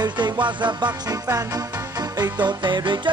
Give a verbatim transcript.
He was a boxing fan. He thought they'd